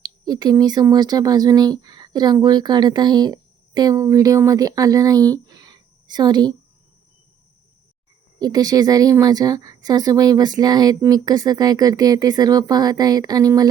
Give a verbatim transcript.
इथे मी समोरच्या बाजूने रांगोळी काढत आहे, ते व्हिडिओमध्ये आलं नाही, सॉरी. इथे शेजारी माझ्या सासूबाई बसल्या आहेत. मी कसं काय करते ते सर्व पाहत आहेत आणि मला